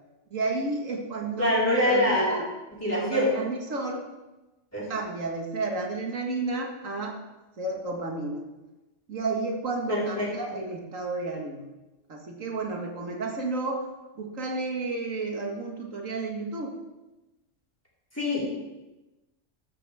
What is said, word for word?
Y ahí es cuando claro, no le da la tiración. El neurotransmisor cambia de ser adrenalina a ser dopamina. Y ahí es cuando Perfecto. Cambia el estado de ánimo. Así que bueno, recomendáselo, buscale algún tutorial en YouTube. Sí,